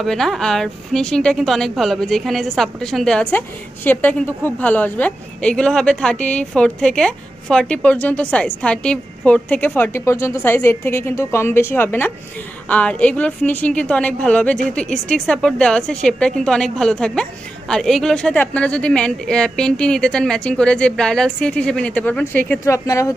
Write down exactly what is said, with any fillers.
হবে না। আর ফিনিশিংটা কিন্তু অনেক ভালো হবে, যেখানে যে সাপোর্টেশন দেওয়া আছে শেপটা কিন্তু খুব ভালো আসবে। এইগুলো হবে থার্টি ফোর থেকে ফর্টি পর্যন্ত সাইজ, থার্টি ফোর থেকে ফর্টি পর্যন্ত সাইজ, এর থেকে কিন্তু কম বেশি হবে না। আর এইগুলোর ফিনিশিং কিন্তু অনেক ভালো হবে, যেহেতু স্টিক সাপোর্ট দেওয়া আছে শেপটা কিন্তু অনেক ভালো থাকবে। আর এইগুলোর সাথে আপনারা যদি ম্যান পেন্টি নিতে চান ম্যাচিং করে, যে ব্রাইডাল সেট হিসেবে নিতে পারবেন, সেই ক্ষেত্রেও আপনারা